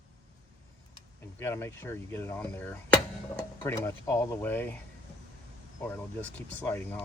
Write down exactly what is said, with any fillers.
And you've got to make sure you get it on there pretty much all the way, or it'll just keep sliding off.